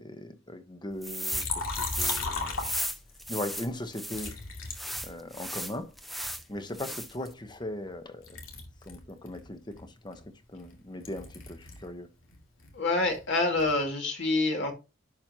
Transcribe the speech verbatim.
et avec deux sociétés, ouais, une société euh, en commun. Mais je ne sais pas ce que toi tu fais euh, comme, comme activité consultant. Est-ce que tu peux m'aider un petit peu? Je suis curieux. Ouais, alors je suis un